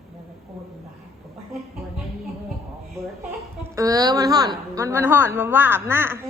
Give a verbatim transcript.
เออมันห่อนมันมันห่อนมันวาบนะ